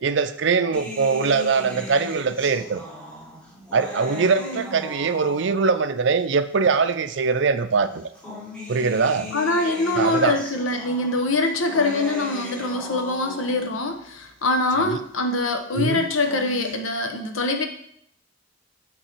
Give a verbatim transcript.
இந்த ஸ்கிரீன் உள்ளதான அந்த கருவிகளிடத்திலே இருக்கிறது. அர் உயிரற்ற கருவியை ஒரு உயிருள்ள மனிதனை எப்படி ஆளுகை செய்கிறது என்று பார்க்கிறோம். புரிகிறதா? ஆனா இன்னொன்னு ஒண்ணு அதுதான். இருக்குல்ல. நீங்க இந்த உயிரற்ற கருவின்னு நம்ம வந்துட்டு ரொம்ப சுலபமா சொல்லிடுறோம். ஆனா சரி. அந்த ம். உயிரற்ற கருவி இந்த இந்த தொலைபே